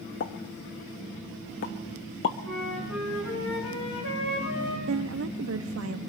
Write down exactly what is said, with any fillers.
Then I like the bird fly away.